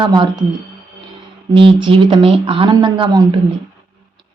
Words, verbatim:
మారుతుంది. నీ జీవితమే ఆనందంగా ఉంటుంది.